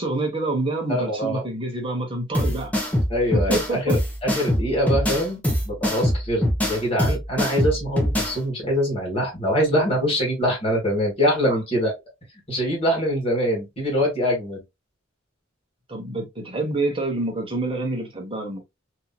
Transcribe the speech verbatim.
اغنيه كده ومدام ما تنجزي بقى ما تنطقي بقى. ايوه اخر اخر دقيقه بقى فاهم ببقى خلاص كفرت يا جدعان انا عايز اسمع ام كلثوم مش عايز اسمع اللحن. لو عايز لحن اخش اجيب لحن انا تمام في احلى من كده مش هجيب لحن من زمان في دلوقتي اجمل. طب بت- بتحب ايه طيب لام كلثوم؟ ايه الاغاني اللي بتحبها لأم